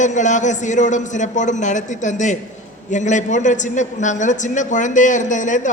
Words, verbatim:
சீரோடும் சிறப்போடும் நடத்தி தந்து எங்களை போன்ற சின்ன நாங்கள் சின்ன குழந்தையாக இருந்ததுலேருந்து